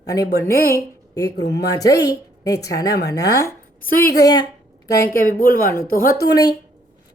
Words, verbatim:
અને બંને એક રૂમમાં જઈને છાના માના સૂઈ ગયા, કારણ કે હવે બોલવાનું તો હતું નહીં.